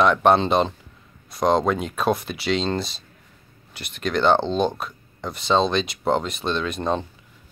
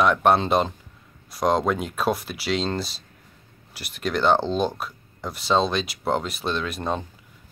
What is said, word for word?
tight band on for when you cuff the jeans, just to give it that look of selvage, but obviously there is none.